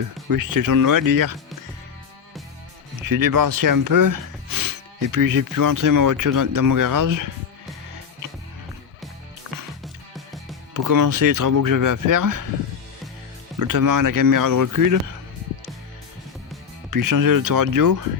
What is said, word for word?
Oui, c'était ton mot à dire. J'ai débarrassé un peu et puis j'ai pu rentrer ma voiture dans, dans mon garage pour commencer les travaux que j'avais à faire, notamment la caméra de recul, puis changer l'autoradio